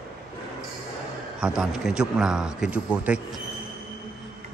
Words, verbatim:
Hoàn toàn kiến trúc là kiến trúc Gothic.